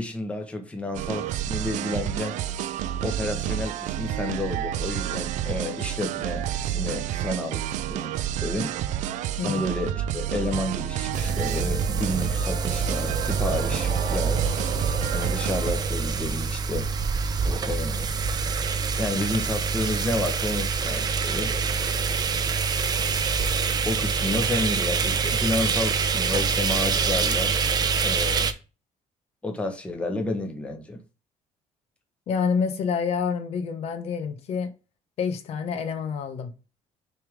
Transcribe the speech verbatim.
işin daha çok finansal kısmıyla ilgileneceğim. Operasyonel kısmı sende olacak. O yüzden e, işletme kısmını sen almışsın dedim. Hani böyle işte eleman gibi işte günlük satışlar, siparişler, yani dışarıda söyleyeceğim işte e, yani bizim sattığımız ne varsa onu siparişleri. O kısmında sen ilgileneceksin. Finansal kısmında işte maaşlarla e, o tarz şeylerle ben ilgileneceğim. Yani mesela yarın bir gün ben diyelim ki beş tane eleman aldım.